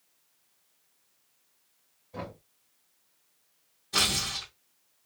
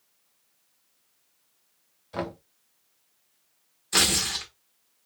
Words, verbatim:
(no speech)